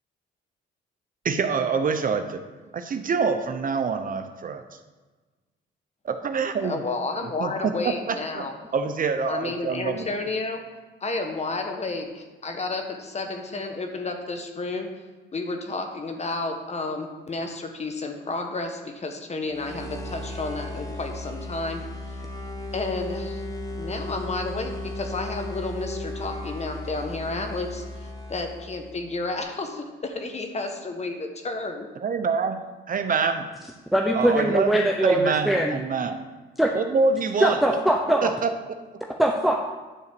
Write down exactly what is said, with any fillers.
Yeah, I, I wish I did. Actually, do you know what? From now on, I have threats. Oh, well, I'm wide awake now. Obviously, I, I mean, I'm Antonio, I am wide awake. I got up at seven ten, opened up this room. We were talking about um, Masterpiece in Progress because Tony and I haven't touched on that in quite some time. And now I'm wide awake because I have little Mister Talky Mouth down here, Alex, that can't figure out that he has to wait the turn. Hey, man. Hey, man. Let me put oh, it in the way that you'll hey, understand. Man, man. What more do you want? Shut the fuck up. Shut the fuck